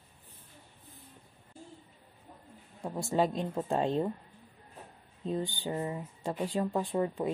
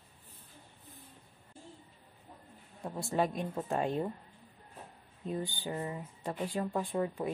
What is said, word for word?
Tapos login po tayo. User. Tapos yung password po